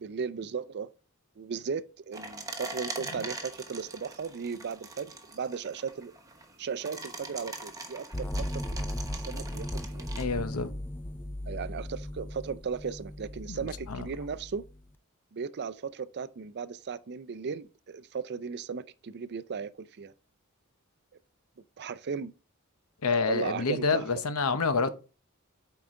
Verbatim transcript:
بالليل بالظبط اه وبالذات الفترة اللي قلت عليها فترة الاستراحة دي بعد الفجر بعد شقشات ال... شقشات الفجر على طول دي أكتر فترة السمك بياكل فيها ايوه بالظبط. يعني أكتر فك- فترة بيطلع فيها سمك لكن السمك اه الكبير نفسه بيطلع الفترة بتاعت من بعد الساعة اتنين بالليل الفترة دي اللي السمك الكبير بيطلع ياكل فيها حرفيا آه، بطلع بالليل أحجام ده، بس تحفة. انا عمري ما جربت.